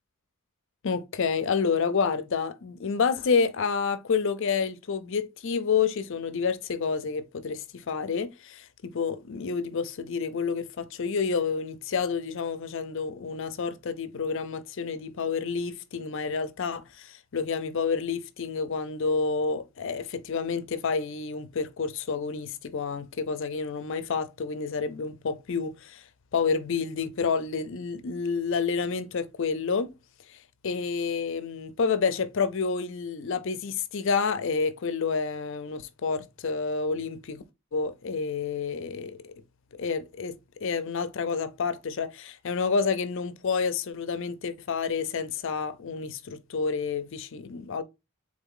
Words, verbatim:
Ok, allora guarda, in base a quello che è il tuo obiettivo ci sono diverse cose che potresti fare. Tipo, io ti posso dire quello che faccio io. Io avevo iniziato, diciamo, facendo una sorta di programmazione di powerlifting, ma in realtà lo chiami powerlifting quando eh, effettivamente fai un percorso agonistico anche, cosa che io non ho mai fatto, quindi sarebbe un po' più power building, però le- l- l'allenamento è quello. E mh, poi vabbè c'è proprio il- la pesistica e quello è uno sport eh, olimpico e, e- e- è un'altra cosa a parte, cioè è una cosa che non puoi assolutamente fare senza un istruttore vicino,